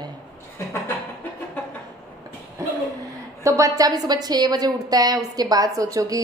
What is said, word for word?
तो बच्चा भी सुबह छह बजे उठता है, उसके बाद सोचो कि